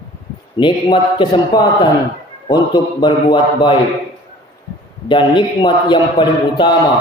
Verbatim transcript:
nikmat kesempatan untuk berbuat baik, dan nikmat yang paling utama